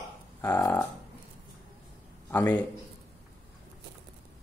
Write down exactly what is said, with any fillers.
আমি